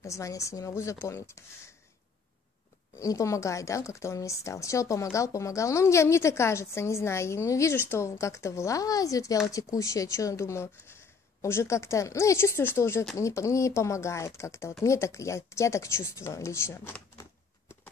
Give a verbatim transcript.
название, если не могу запомнить. Не помогает, да, как-то он не стал. Сначала помогал, помогал. Ну, мне, мне так кажется, не знаю. Ну, вижу, что как-то вылазит вялотекущее, что думаю, уже как-то, ну, я чувствую, что уже не, не помогает как-то. Вот мне так, я, я так чувствую лично.